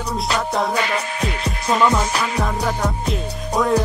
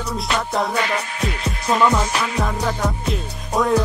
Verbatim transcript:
mich Chakaraka, komm mal an anderen Racker,